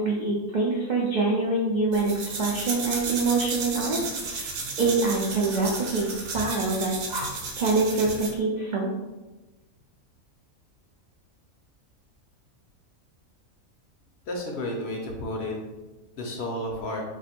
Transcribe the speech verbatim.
create place for genuine human expression and emotion in art. A I can replicate style that cannot replicate soul. That's a great way to put it. The soul of art.